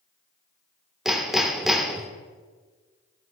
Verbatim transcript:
(no speech)